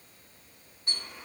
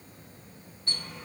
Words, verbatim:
(no speech)